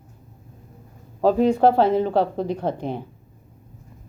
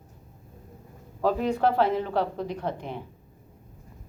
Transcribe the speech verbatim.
और फिर इसका फाइनल लुक आपको दिखाते हैं।